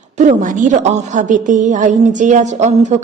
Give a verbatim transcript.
প্রমাণের অভাবেতে আইন যে আজ অন্ধকার।